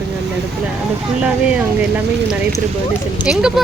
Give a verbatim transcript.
அந்த இடத்துல அது ஃபுல்லாகவே அங்கே எல்லாமே நிறைய பேர் பர்த்டே செலிப்ரேட்